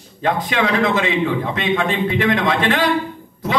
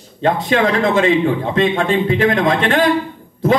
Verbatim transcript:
යක්ෂයා වැඩ නොකර ඉන්න ඕනේ. අපේ කටින් පිට වෙන වචන